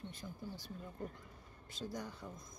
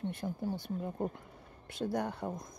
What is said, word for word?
pięćdziesiątym ósmym roku przydachał.